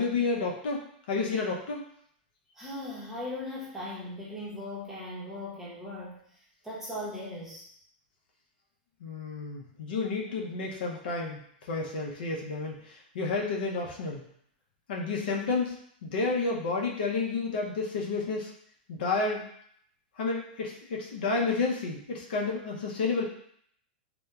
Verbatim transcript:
you been a doctor? Have you seen a doctor? I don't have time between work and work and work. That's all there is. Hmm. You need to make some time for yourself. Seriously, I mean, your health isn't optional. And these symptoms, they're your body telling you that this situation is dire. I mean, it's it's dire emergency. It's kind of unsustainable.